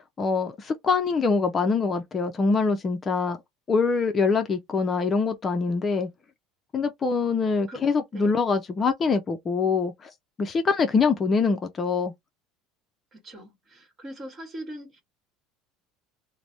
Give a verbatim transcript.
어 습관인 경우가 많은 것 같아요. 정말로 진짜 올 연락이 있거나 이런 것도 아닌데 핸드폰을 그 계속 네. 눌러 가지고 확인해 보고 그 시간을 그냥 보내는 거죠. 그쵸. 그래서 사실은